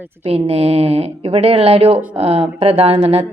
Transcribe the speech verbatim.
പിന്നെ ഇവിടെയുള്ള ഒരു പ്രധാനം എന്ന് പറഞ്ഞാൽ